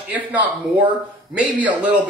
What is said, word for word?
if not more, maybe a little bit.